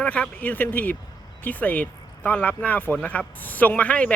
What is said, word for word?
นะครับ incentive พิเศษต้อนรับหน้าฝนนะครับส่งมาให้